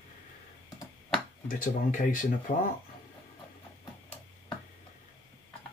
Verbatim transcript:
a bit of on casing apart.